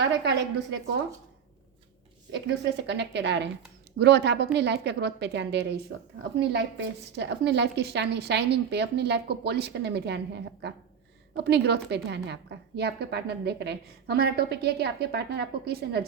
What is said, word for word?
सारे कार्ड एक दूसरे को एक दूसरे से कनेक्टेड आ रहे हैं। ग्रोथ, आप अपनी लाइफ के ग्रोथ पे ध्यान दे रहे हैं इस वक्त, अपनी लाइफ पे, अपनी लाइफ की शाइनिंग पे, अपनी लाइफ को पॉलिश करने में ध्यान है आपका, अपनी ग्रोथ पे ध्यान है आपका। ये आपके पार्टनर देख रहे हैं। हमारा टॉपिक ये है कि आपके पार्टनर आपको किस एनर्जी